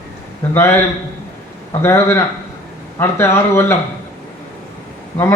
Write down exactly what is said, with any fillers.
എന്തായാലും അദ്ദേഹത്തിന് അടുത്ത ആറ് കൊല്ലം നമ്മൾ